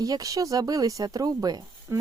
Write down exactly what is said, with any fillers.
Якщо забилися труби,